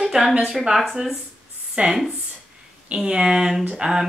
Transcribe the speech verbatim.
I've done mystery boxes since, and um,